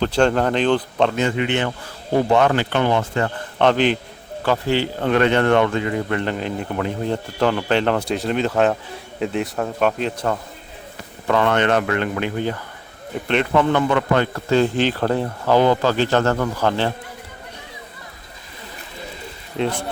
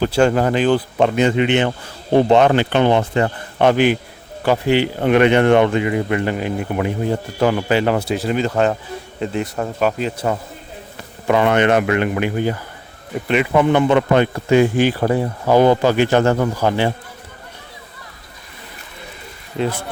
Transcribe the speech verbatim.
ਪੁੱਛਿਆ ਮੈਂ ਨਹੀਂ ਉਸ ਪਰਦੀਆਂ ਸੀੜੀਆਂ ਉਹ ਬਾਹਰ ਨਿਕਲਣ ਵਾਸਤੇ ਆ। ਆ ਵੀ ਕਾਫੀ ਅੰਗਰੇਜ਼ਾਂ ਦੇ ਦੌਰ ਦੀ ਜਿਹੜੀ ਬਿਲਡਿੰਗ ਇੰਨੀ ਕੁ ਬਣੀ ਹੋਈ ਆ। ਅਤੇ ਤੁਹਾਨੂੰ ਪਹਿਲਾਂ ਮੈਂ ਸਟੇਸ਼ਨ ਵੀ ਦਿਖਾਇਆ, ਇਹ ਦੇਖ ਸਕਦੇ ਹੋ ਕਾਫੀ ਅੱਛਾ ਪੁਰਾਣਾ ਜਿਹੜਾ ਬਿਲਡਿੰਗ ਬਣੀ ਹੋਈ ਆ। ਇਹ ਪਲੇਟਫਾਰਮ ਨੰਬਰ ਆਪਾਂ ਇੱਕ 'ਤੇ ਹੀ ਖੜ੍ਹੇ ਹਾਂ। ਆਓ ਆਪਾਂ ਅੱਗੇ ਚੱਲਦੇ ਹਾਂ, ਤੁਹਾਨੂੰ ਦਿਖਾਉਂਦੇ ਹਾਂ ਇਸ